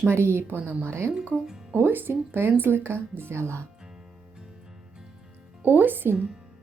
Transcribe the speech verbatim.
Марії Пономаренко «Осінь пензлика взяла». Осінь